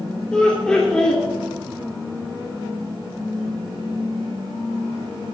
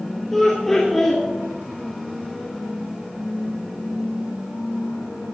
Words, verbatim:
(no speech)